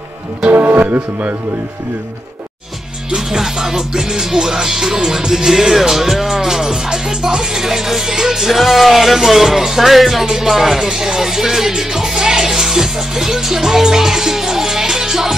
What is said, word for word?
Yeah, this is a nice lady, you feel me? Yeah, yeah. Yeah, that motherfucker crazy on the block. I'm telling you.